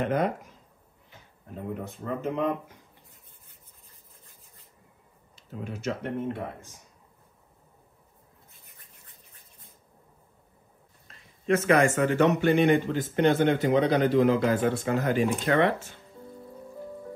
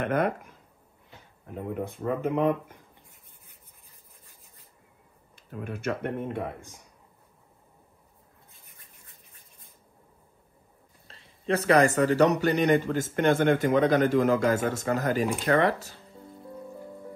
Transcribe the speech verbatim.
like that, and then we just rub them up, and we just drop them in, guys. Yes guys, so the dumpling in it with the spinach and everything, what I'm gonna do now guys, I'm just gonna add in the carrot.